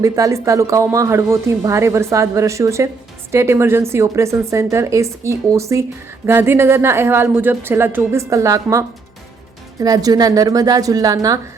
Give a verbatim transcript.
બેતાલીસ તાલુકાઓમાં હળવોથી ભારે વરસાદ વરસ્યો છે। સ્ટેટ ઇમરજન્સી ઓપરેશન સેન્ટર એસઈઓસી ગાંધીનગરના અહેવાલ મુજબ છેલ્લા ચોવીસ કલાકમાં રાજ્યના નર્મદા જિલ્લાના